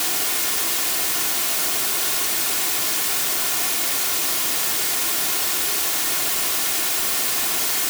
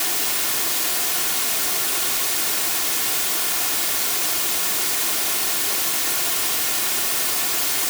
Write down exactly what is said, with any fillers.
(no speech)